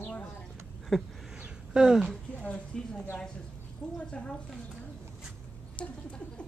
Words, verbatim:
uh, Teasing the guy says, who wants a house on the mountain?